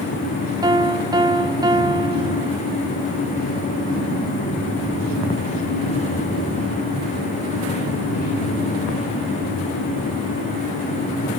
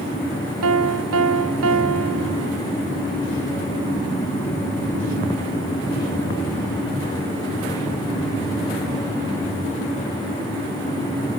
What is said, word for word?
(no speech)